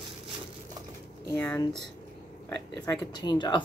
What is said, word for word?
And if I could change off